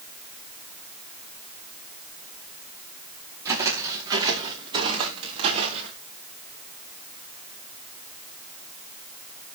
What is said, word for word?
(no speech)